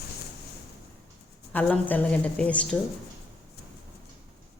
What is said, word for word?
అల్లం తెల్లగడ్డ పేస్టు,